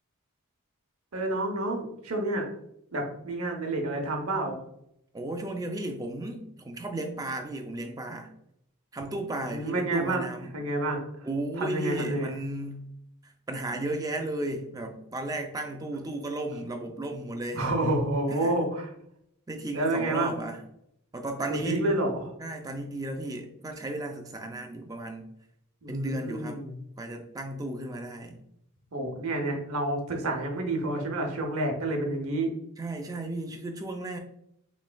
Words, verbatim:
เออน้องน้องช่วงเนี้ยแบบมีงานในเหล็กอะไรทำเปล่าโอ้ช่วงนี้พี่ผมผมชอบเลี้ยงปลาพี่ผมเลี้ยงปลาทำตู้ปลาอืมพี่เป็นตู้ไม้เป็นไงบ้างน้เป็นไงบ้างำโอ้ยทำยังไงพี่ทำยังไงมันปัญหาเยอะแยะเลยแบบตอนแรกตั้งตู้ตู้ก็ล่มระบบล่มหมดเลย โอ้โห ได้ทิ้งแล้วไปสองเป็นไงบ้างรอบอ่ะพอตอนตอนนี้โอ้ทิ้งเลยเหรอได้ตอนนี้ดีแล้วพี่ก็ใช้เวลาศึกษานานอยู่ประมาณอืเป็นเดือนอยู่ครับมกว่าจะตั้งตู้ขึ้นมาได้โอ้เนี่ยเนี่ยเราศึกษายังไม่ดีพอใช่ไหมล่ะช่วงแรกก็เลยเป็นอย่างนี้ใช่ใช่พี่คือช่วงแรก